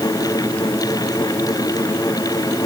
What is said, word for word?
(no speech)